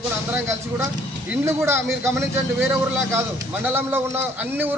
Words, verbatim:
అందరం కలిసి కూడా ఇండ్లు కూడా మీరు గమనించండి, వేరే ఊర్లా కాదు, మండలంలో ఉన్న అన్ని